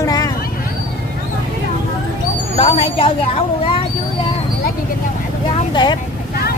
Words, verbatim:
nè. Đoạn này chơi gạo luôn ra chứ ra. Lấy chi kinh nhau mãi luôn ra không đẹp.